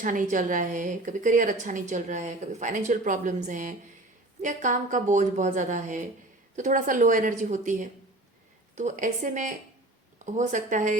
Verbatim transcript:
अच्छा नहीं चल रहा है, कभी करियर अच्छा नहीं चल रहा है, कभी फाइनेंशियल प्रॉब्लम्स हैं या काम का बोझ बहुत ज़्यादा है, तो थोड़ा सा लो एनर्जी होती है। तो ऐसे में हो सकता है